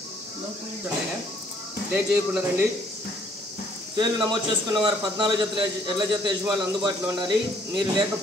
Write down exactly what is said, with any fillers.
Late చేయకుండానండి. పేర్లు నమోదు చేసుకున్న వారు పద్నాలుగు జతల ఎడ్ల జత యజమానులు అందుబాటులో ఉండాలి. మీరు లేకపోతే